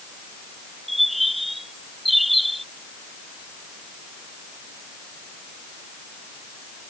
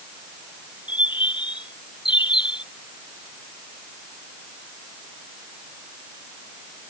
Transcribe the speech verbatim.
(no speech)